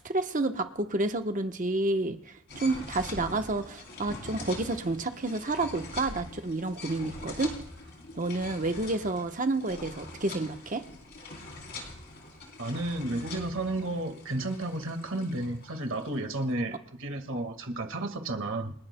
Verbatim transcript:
스트레스도 받고 그래서 그런지 좀 다시 나가서 '아 좀 거기서 정착해서 살아 볼까?' 나 좀 이런 고민이 있거든. 너는 외국에서 사는 거에 대해서 어떻게 생각해? 나는 외국에서 사는 거 괜찮다고 생각하는데 사실 나도 예전에 독일에서 잠깐 살았었잖아.